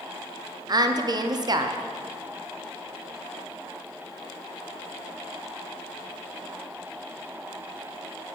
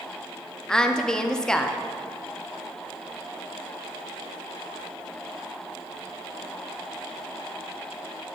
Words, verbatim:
and to be in the sky.